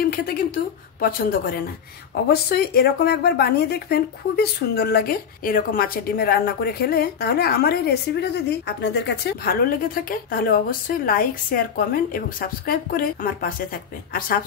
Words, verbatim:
ডিম খেতে কিন্তু পছন্দ করে না। অবশ্যই এরকম একবার বানিয়ে দেখবেন, খুবই সুন্দর লাগে এরকম মাছের ডিমে রান্না করে খেলে। তাহলে আমার এই রেসিপিটা যদি আপনাদের কাছে ভালো লেগে থাকে তাহলে অবশ্যই লাইক, শেয়ার, কমেন্ট এবং সাবস্ক্রাইব করে আমার পাশে থাকবেন। আর